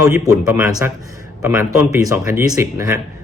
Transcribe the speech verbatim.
เข้าญี่ปุ่นประมาณสักประมาณต้นปีสองพันยี่สิบนะฮะ